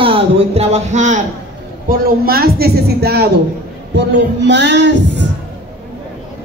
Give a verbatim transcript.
en trabajar por los más necesitados, por los más